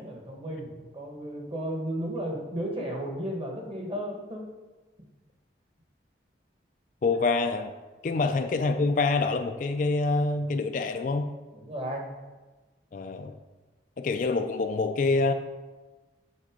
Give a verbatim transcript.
ở thông minh, con con đúng là đứa trẻ hồn nhiên và rất ngây thơ. Cô va hả? Cái mà thằng cái thằng cô va đó là một cái cái ờ, cái đứa trẻ đúng không? Đúng rồi anh. À, nó kiểu như là một một một cái